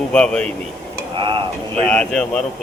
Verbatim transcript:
ઉભાભાઈની હા આજે અમારો